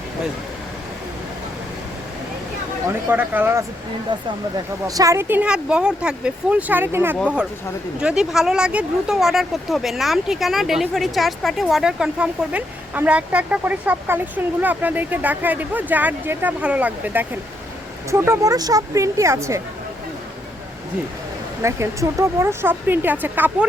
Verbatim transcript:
অনেক কটা কালার আছে, প্রিন্ট আছে, আমরা দেখাবো। সাড়ে তিন হাত বহর থাকবে, ফুল সাড়ে তিন হাত বহর। যদি ভালো লাগে দ্রুত অর্ডার করতে হবে। নাম, ঠিকানা, ডেলিভারি চার্জ পাঠিয়ে অর্ডার কনফার্ম করবেন। আমরা একটা একটা করে সব কালেকশনগুলো আপনাদেরকে দেখায় দেব, যার যেটা ভালো লাগবে। দেখেন ছোট বড় সব প্রিন্টই আছে। জি দেখেন ছোট বড় সব প্রিন্টই আছে। কাপড়